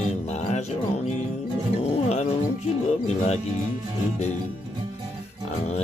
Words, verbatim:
And my eyes are on you. Oh, why don't you love me like you used to do? I